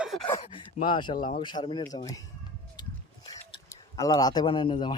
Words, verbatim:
মাশাআল্লাহ আমাকে শারমিনের জামাই আল্লাহ রাতে বানায় না জামাই